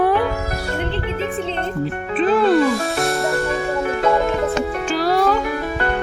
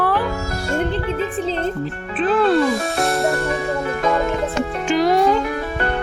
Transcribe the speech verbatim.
Mithu Mithu